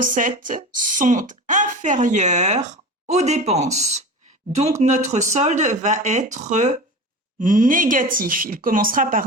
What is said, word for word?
recettes sont inférieures aux dépenses. Donc, notre solde va être négatif. Il commencera par